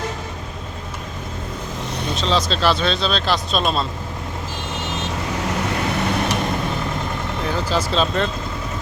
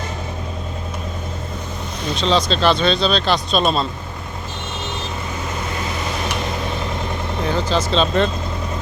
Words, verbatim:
ইনশাআল্লাহ আজকে কাজ হয়ে যাবে, কাজ চলমান। এই হচ্ছে আজকের আপডেট।